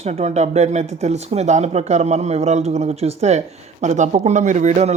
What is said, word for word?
వచ్చినటువంటి అప్డేట్ని అయితే తెలుసుకుని దాని ప్రకారం మనం వివరాలు కనుక చూస్తే మరి తప్పకుండా మీరు వీడియోని